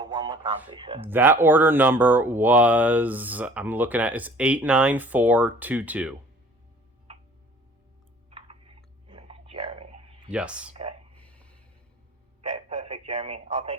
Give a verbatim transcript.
One more time, please, sir. That order number was, I'm looking at, it's eight nine four two two. Jeremy. Yes. Okay. Okay, perfect, Jeremy. I'll take